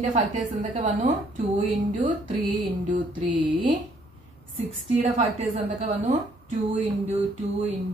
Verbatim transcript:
factors endake vannu two into three into three. sixty യുടെ factors endake vannu two into two into